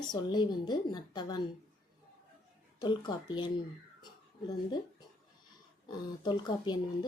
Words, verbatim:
சொல்லை வந்து நட்டவன் தொல்காப்பியன். அது வந்து தொல்காப்பியன் வந்து